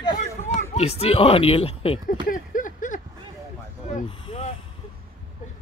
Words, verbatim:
Is die on you?